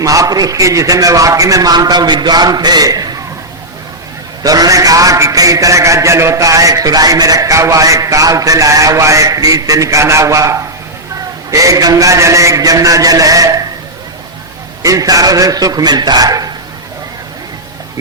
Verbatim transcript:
महापुरुष के, जिसे मैं वाकई में मानता हूं विद्वान थे, तो उन्होंने कहा कि कई तरह का जल होता है, एक सुराही में रखा हुआ, एक ताल से लाया हुआ, एक फ्रीज से निकाला हुआ, एक गंगा जल है, एक जमुना जल है, इन सारों से सुख मिलता है।